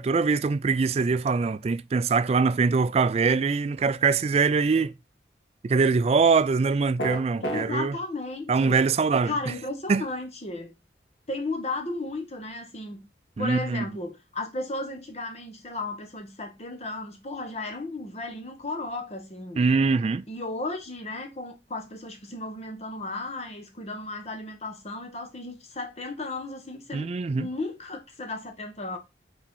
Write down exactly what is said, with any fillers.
Toda vez que tô com preguiça de eu falo, não, tem que pensar que lá na frente eu vou ficar velho e não quero ficar esses velhos aí de cadeira de rodas, andando mancando, não. Quero estar um velho Exatamente. E, saudável. cara, é impressionante. Tem mudado muito, né? Assim, por Uhum. exemplo, as pessoas antigamente, sei lá, uma pessoa de setenta anos, porra, já era um velhinho coroca, assim. Uhum. E hoje, né, com, com as pessoas, tipo, se movimentando mais, cuidando mais da alimentação e tal, você tem gente de setenta anos, assim, que você Uhum. nunca que você dá setenta anos.